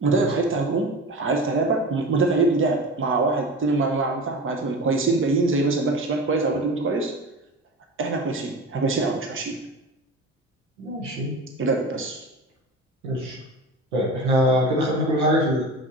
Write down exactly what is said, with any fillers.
مدرب هيفتح هجوم هيفتح لعبه، مدرب هيبني لعب مع واحد تاني مع مع مع كويسين باقيين زي مثلا باك شمال كويس او باك كويس. احنا كويسين، احنا كويسين او مش وحشين. ماشي. لا بس. ماشي. طيب احنا كده خدنا كل حاجه في